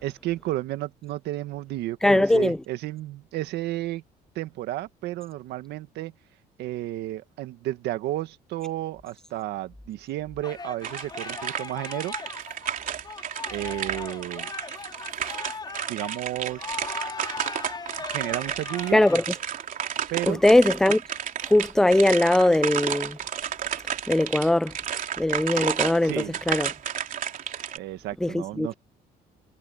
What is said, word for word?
Es que en Colombia no, no tenemos dividido como Claro, no ese, tiene. ese, ese temporada, pero normalmente eh, en- desde agosto hasta diciembre, a veces se corre un poquito más enero, eh, digamos, genera mucha lluvia, Claro, porque pero ustedes están justo ahí al lado del, del Ecuador, de la línea del Ecuador, sí, entonces, claro, exacto, no, difícil. no